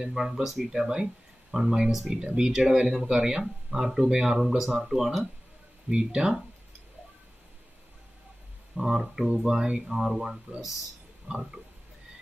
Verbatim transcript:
then one plus beta by one minus beta. Beta യുടെ value നമുക്കറിയാം R two by R one plus R two ആണ്. Beta R two by R one plus R two.